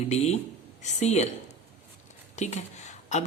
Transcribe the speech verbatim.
D C L. ठीक है, अब